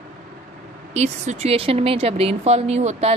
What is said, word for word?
इस सिचुएशन में जब रेनफॉल नहीं होता,